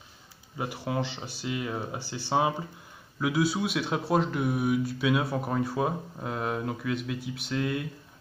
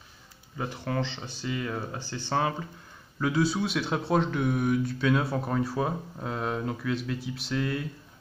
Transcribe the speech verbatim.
la tranche assez, euh, assez simple. Le dessous c'est très proche de, du P neuf encore une fois, euh, donc U S B type C,